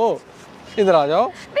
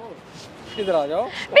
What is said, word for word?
ओ इधर आ जाओ।